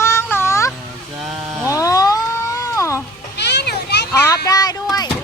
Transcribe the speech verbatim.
ทองเหรอใช่โอ้แม่หนูได้ออฟได้ด้วย